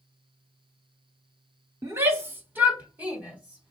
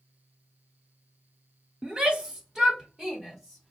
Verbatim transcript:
Mister Penis!